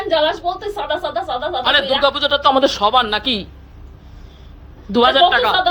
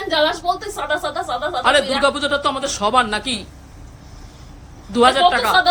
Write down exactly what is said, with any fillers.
Jealous বলতে সাদা সাদা সাদা সাদা। আরে দুর্গাপূজাটা তো আমাদের সবার নাকি? দু হাজার টাকা